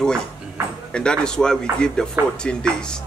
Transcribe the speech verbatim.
doing. Mm-hmm. And that is why we give the fourteen days